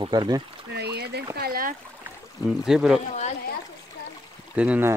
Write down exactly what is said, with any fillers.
Buscar bien. Pero ahí es de escalar. Sí, pero tiene una